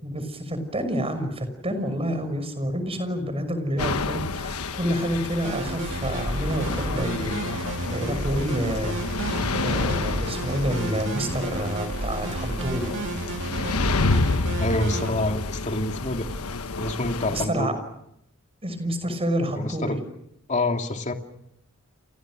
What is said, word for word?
بس فتان يا عم، فتان والله أوي. لسه ما بحبش أنا البني آدم اللي يقعد فاهم كل حاجة كده أخاف أعملها وبتاع يروح يقول آه، آه، اسمه إيه ده المستر بتاع الحنطور. ايوه مستر مستر اسمه ده، اسمه إيه بتاع مستر الحنطور. ع... اسمه مستر سيد مستر الحنطور. اه مستر سام.